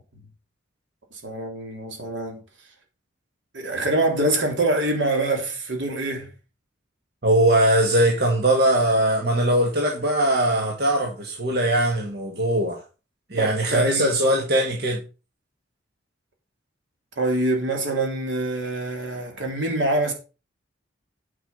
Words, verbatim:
مثلا مثلا كريم عبد العزيز كان طالع ايه مع بقى في دور ايه؟ هو زي كان ضلع، ما انا لو قلت لك بقى هتعرف بسهولة يعني الموضوع. طب يعني خلينا نسأل كان سؤال تاني كده. طيب مثلا آه، كان مين معاه مثلا؟